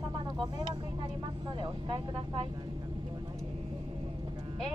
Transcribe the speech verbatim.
様のご迷惑になりますのでお控えください。